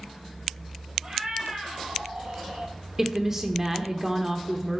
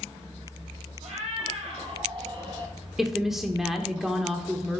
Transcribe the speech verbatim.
If the missing man had gone off with Murphy